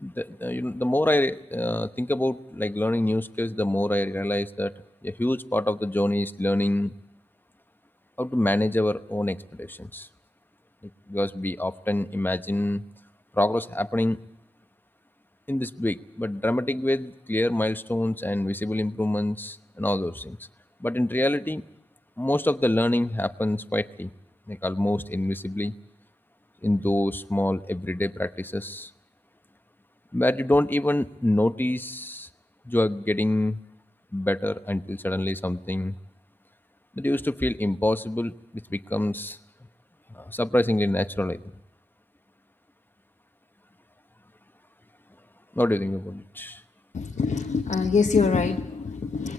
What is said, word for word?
the, the, you know, the more I uh, think about like learning new skills, the more I realize that a huge part of the journey is learning how to manage our own expectations. Like, because we often imagine progress happening in this big but dramatic way, clear milestones and visible improvements and all those things. But in reality, most of the learning happens quietly, like almost invisibly, in those small everyday practices where you don't even notice you are getting better until suddenly something that used to feel impossible, which becomes uh, surprisingly natural. I think. What do you think about it? Uh, yes, you're right.